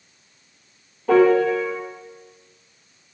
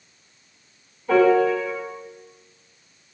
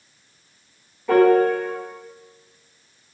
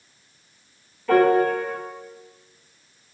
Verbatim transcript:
(no speech)